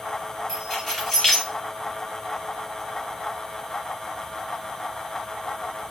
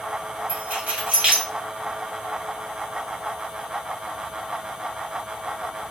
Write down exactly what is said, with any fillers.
(no speech)